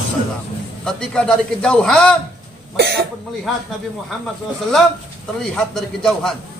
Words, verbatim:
wasallam. Ketika dari kejauhan, mereka pun melihat Nabi Muhammad shallallahu alaihi wasallam terlihat dari kejauhan.